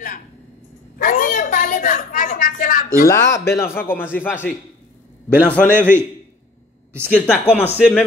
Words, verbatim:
Là, bel enfant commence à fâcher. Bel enfant nerveux. Puisqu'il t'a commencé même